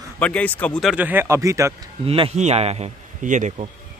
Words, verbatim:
But guys कबूतर जो है अभी तक नहीं आया है, ये देखो।